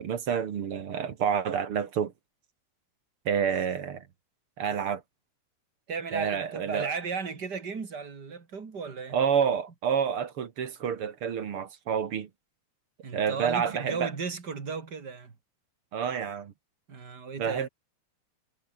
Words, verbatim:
مثلا آه، بقعد على اللابتوب، آه، ألعب. تعمل ايه على آه، اللابتوب؟ لا. العاب يعني كده، جيمز على اللابتوب ولا ايه؟ اه اه ادخل ديسكورد اتكلم مع اصحابي. انت آه، اه ليك بلعب في بحب. الجو الديسكورد ده وكده يعني. اه يا عم. آه وايه بحب. تاني؟